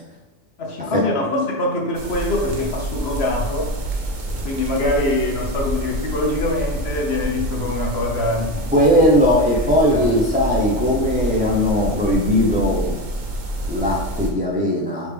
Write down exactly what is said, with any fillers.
Ci okay. No, forse proprio per quello, perché fa surrogato, quindi magari, non so come dire, psicologicamente viene visto come una cosa... Quello, e poi sai come hanno proibito latte di avena,